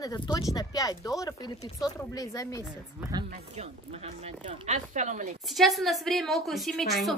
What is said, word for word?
Это точно пять долларов или пятьсот рублей за месяц. Сейчас у нас время около семи часов